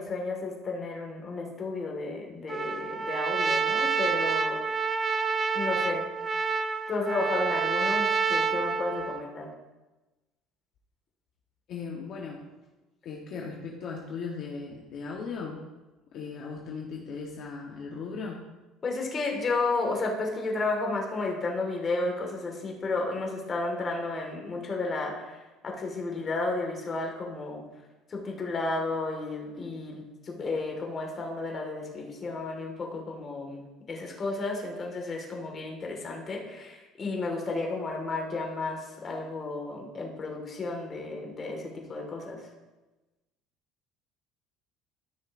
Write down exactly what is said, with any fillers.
sueños es tener un, un estudio de, de, de audio, ¿no? Pero, no sé, ¿tú has trabajado en algunos que, que me puedes recomendar? Eh, bueno, que, que respecto a estudios de, de audio, eh, ¿a vos también te interesa el rubro? Pues es que yo, o sea, pues que yo trabajo más como editando video y cosas así, pero hemos estado entrando en mucho de la accesibilidad audiovisual como subtitulado y, y sub- eh, como esta onda de la descripción y un poco como esas cosas, entonces es como bien interesante y me gustaría como armar ya más algo en producción de, de ese tipo de cosas.